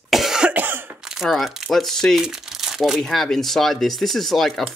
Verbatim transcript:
All right, let's see what we have inside this. This is like a